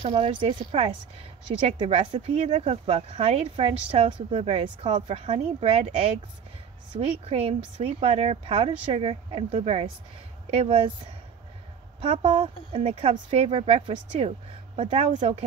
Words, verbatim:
for Mother's Day surprise. She checked the recipe in the cookbook. Honeyed French toast with blueberries called for honey, bread, eggs, sweet cream, sweet butter, powdered sugar, and blueberries. It was Papa and the Cubs' favorite breakfast too, but that was okay.